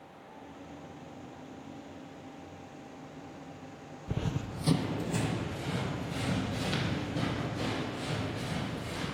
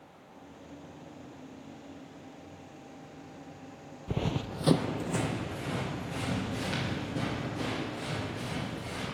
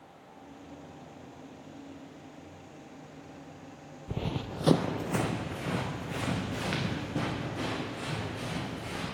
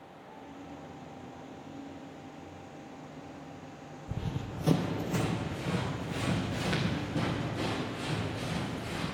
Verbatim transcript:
(no speech)